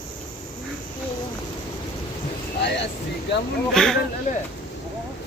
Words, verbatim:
Ay, asika mo na.